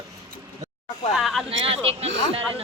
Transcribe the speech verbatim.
Alu na natin na